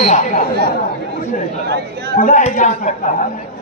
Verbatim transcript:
खुदा ही जान सकता है।